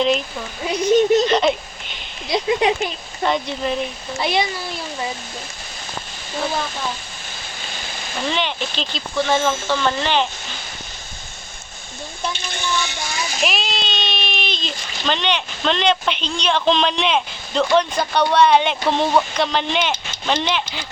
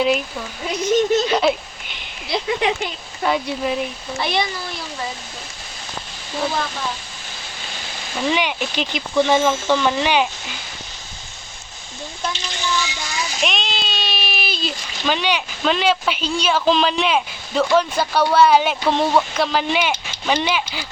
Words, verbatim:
Generator. Ay. Generator. Ah, generator. Ayan o, yung red. Gawa ka. Mali, ikikip ko na lang to, mali. Doon ka na nga, Dad. Eh! Mani, mani, pahingi ako, mani. Doon sa kawali, kumuha ka, mani. Mani,